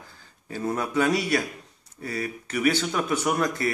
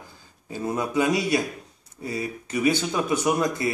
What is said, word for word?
en una planilla. Eh, que hubiese otra persona que